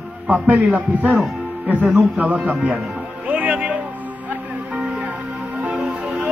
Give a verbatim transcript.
papel y lapicero, ese nunca va a cambiar. ¡Gloria a Dios!